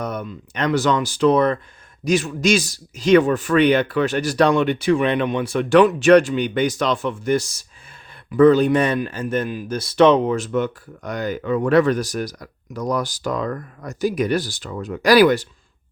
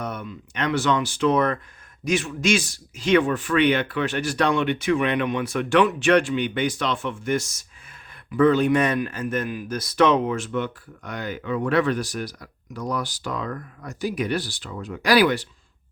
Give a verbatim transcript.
um, Amazon store. These these here were free, of course. I just downloaded two random ones, so don't judge me based off of this Burly Men and then this Star Wars book, I or whatever this is, The Lost Star. I think it is a Star Wars book. Anyways,